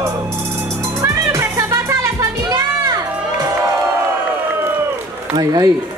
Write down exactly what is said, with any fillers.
Mano, questa battaglia familiare! Ai, ai.